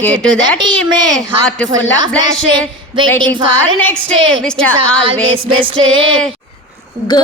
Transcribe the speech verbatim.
Get to the team, heart full of blush, waiting for next, Vista always best. Go